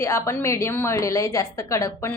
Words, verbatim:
ते आपण मीडियम मळलेलं आहे, जास्त कडक पण